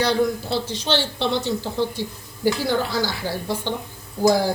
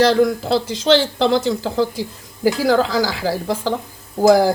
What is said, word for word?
قالوا تحطي شويه طماطم تحطي، لكن اروح انا احرق البصله و